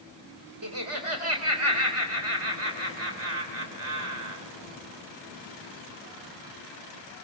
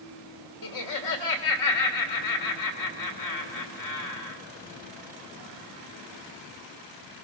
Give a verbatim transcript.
(no speech)